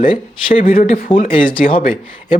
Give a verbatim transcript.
সেই ভিডিওটি full HD হবে